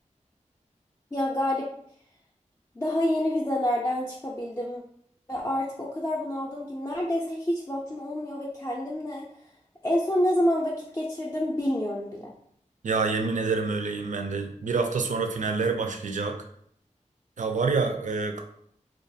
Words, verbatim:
Ya Galip, daha yeni vizelerden çıkabildim ve artık o kadar bunaldım ki neredeyse hiç vaktim olmuyor ve kendimle en son ne zaman vakit geçirdim bilmiyorum bile. Ya yemin ederim öyleyim ben de. Bir hafta sonra finaller başlayacak. Ya var ya e,